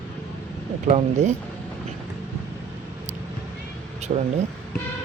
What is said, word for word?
ఇట్లా ఉంది చూడండి.